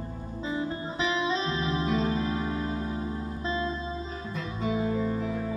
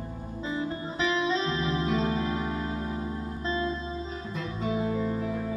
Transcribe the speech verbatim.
(no speech)